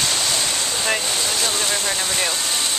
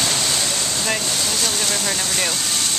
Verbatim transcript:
Okay, one thing we'll never do.